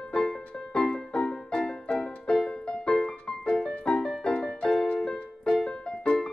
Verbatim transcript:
(no speech)